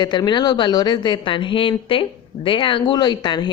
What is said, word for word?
Determina los valores de tangente, de ángulo y tangente.